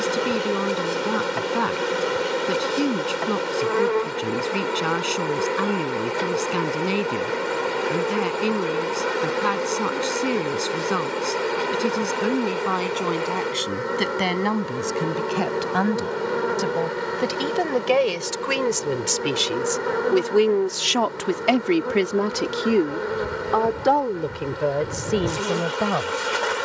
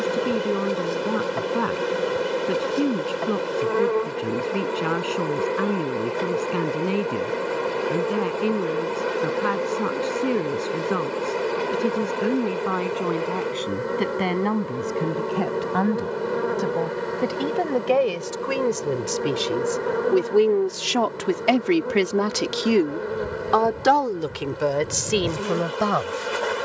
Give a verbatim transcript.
to be beyond us that the fact that huge flocks of wood pigeons reach our shores annually from Scandinavia, and their inroads have had such serious results that it is only by joint action that their numbers can be kept under. That even the gayest Queensland species, with wings shot with every prismatic hue, are dull-looking birds seen from above.